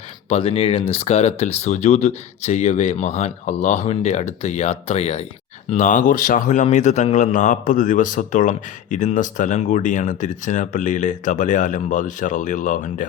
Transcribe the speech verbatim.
പതിനേഴ് നിസ്കാരത്തിൽ സുജൂദ് ചെയ്യവേ മഹാൻ അള്ളാഹുവിൻ്റെ അടുത്ത് യാത്രയായി. നാഗൂർ ഷാഹുൽ ഹമീദ് തങ്ങൾ നാൽപ്പത് ദിവസത്തോളം ഇരുന്ന സ്ഥലം കൂടിയാണ് തിരുച്ചിനാപ്പള്ളിയിലെ തബല ആലം ബാദുഷാ റളിയല്ലാഹുവിൻ്റെ